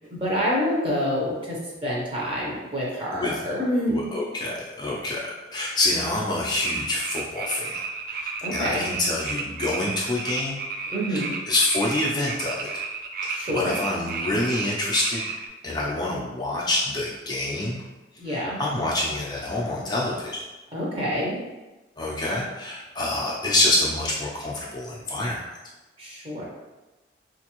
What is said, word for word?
But I will go to spend time with With her. w okay, okay. See, now I'm a huge football fan, and I Okay. can tell you going to a game Mhm. is for the event of it, but if Sure. I'm really interested and I wanna watch the game, Yeah. I'm watching it at home on television. Okay. Okay? Uh, it's just a much more comfortable environment. Sure.